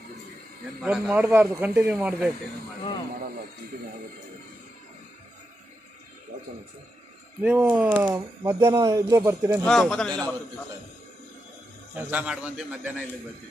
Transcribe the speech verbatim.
ಬಂದ್ ಮಾಡಬಾರ್ದು, ಕಂಟಿನ್ಯೂ ಮಾಡಬೇಕು. ನೀವು ಮಧ್ಯಾಹ್ನ ಇಲ್ಲೇ ಬರ್ತೀರಿ ಅಂತ ಕೆಲಸ ಮಾಡಿ ಬಂದು ಮಧ್ಯಾಹ್ನ ಇಲ್ಲಿಗೆ ಬರ್ತೀವಿ.